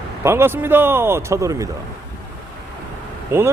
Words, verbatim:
반갑습니다. 차돌입니다. 오늘